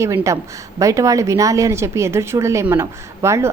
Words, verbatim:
వింటాం. బయట వాళ్ళు వినాలి అని చెప్పి ఎదురు చూడలేం మనం. వాళ్ళు